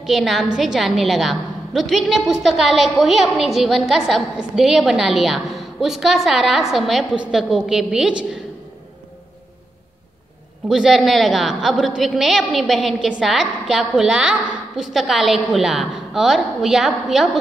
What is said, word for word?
के नाम से जानने लगा। ऋत्विक ने पुस्तकालय को ही अपने जीवन का ध्येय बना लिया। उसका सारा समय पुस्तकों के बीच गुजरने लगा। अब ऋत्विक ने अपनी बहन के साथ क्या खोला? पुस्तकालय खोला। और यह यह